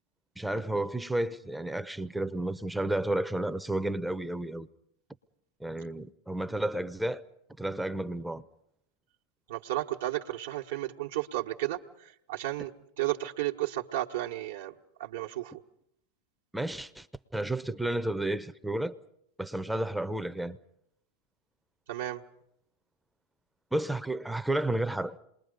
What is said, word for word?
مش عارف، هو في شويه يعني اكشن كده في النص، مش عارف ده يعتبر اكشن ولا لا، بس هو جامد قوي قوي قوي. يعني هما ثلاث اجزاء، ثلاثه اجمد من بعض. انا بصراحه كنت عايزك ترشح لي فيلم تكون شفته قبل كده، عشان تقدر تحكي لي القصه بتاعته يعني آه، قبل ما اشوفه. ماشي. انا شفت بلانيت اوف ذا ايبس، احكيهولك بس أنا مش عايز احرقهولك يعني. تمام. بص هحكي- هحكيهولك من غير حرق.